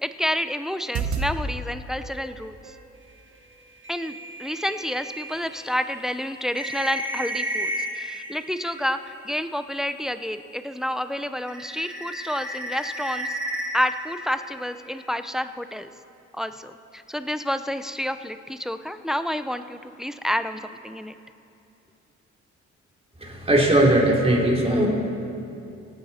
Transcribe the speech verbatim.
It carried emotions, memories, and cultural roots. In recent years, people have started valuing traditional and healthy foods. Litti Choka gained popularity again. It is now available on street food stalls, in restaurants, at food festivals, in five-star hotels also. So this was the history of Litti Choka. Now I want you to please add on something in it. Uh, sure, sure, definitely. So